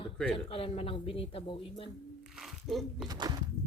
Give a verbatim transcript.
The creator. Saan ka man ang binita, Bowie man.